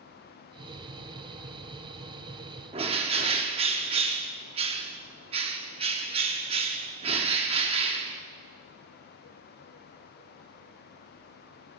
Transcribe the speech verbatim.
(no speech)